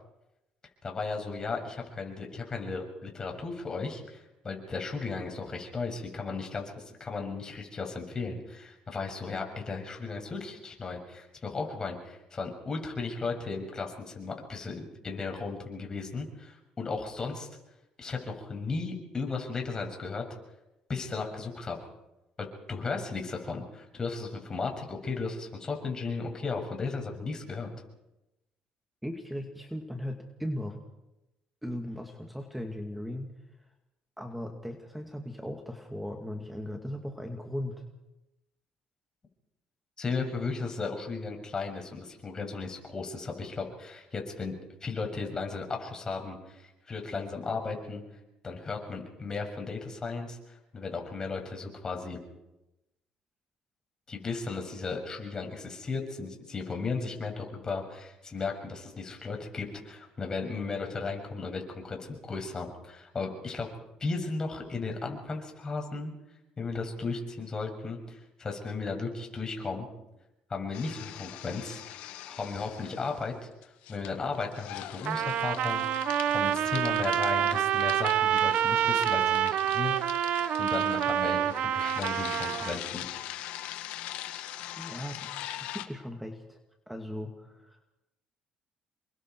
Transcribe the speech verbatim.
Da war ja so, ja, ich habe keine, ich habe keine Literatur für euch, weil der Studiengang ist noch recht neu, deswegen kann man nicht ganz was, kann man nicht richtig was empfehlen. Da war ich so, ja, ey, der Studiengang ist wirklich richtig neu. Das ist mir auch aufgefallen. Es waren ultra wenig Leute im Klassenzimmer, bis in der Raum drin gewesen. Und auch sonst, ich habe noch nie irgendwas von Data Science gehört, bis ich danach gesucht habe. Weil du hörst ja nichts davon. Du hörst was von Informatik, okay, du hörst was von Software Engineering, okay, aber von Data Science habe ich nichts gehört. Irgendwie gerecht, ich finde, man hört immer irgendwas von Software Engineering, aber Data Science habe ich auch davor noch nicht angehört. Das ist aber auch ein Grund. Deswegen merkt man wirklich, dass der Studiengang klein ist und dass die Konkurrenz noch nicht so groß ist. Aber ich glaube, jetzt, wenn viele Leute jetzt langsam einen Abschluss haben, viele Leute langsam arbeiten, dann hört man mehr von Data Science und dann werden auch mehr Leute so quasi, die wissen, dass dieser Studiengang existiert, sie, sie informieren sich mehr darüber, sie merken, dass es nicht so viele Leute gibt und dann werden immer mehr Leute reinkommen und dann wird die Konkurrenz immer größer. Aber ich glaube, wir sind noch in den Anfangsphasen, wenn wir das durchziehen sollten. Das heißt, wenn wir da wirklich durchkommen, haben wir nicht so viel Konkurrenz, haben wir hoffentlich Arbeit. Und wenn wir dann arbeiten, haben wir Berufserfahrung, kommen ins Thema mehr rein, wissen mehr Sachen, die Leute nicht wissen, weil sie nicht studieren. Und dann haben wir wirklich schnell wenig Konkurrenten. Ja, das gibt dir schon recht. Also,